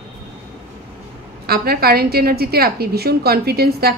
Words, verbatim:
আপনার কারেন্ট এনার্জিতে আপনি ভীষণ কনফিডেন্স দেখান।